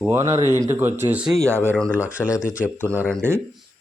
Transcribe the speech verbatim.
Owner ఇంటికి వచ్చేసి యాభై రెండు లక్షలు అయితే చెప్తున్నారండి.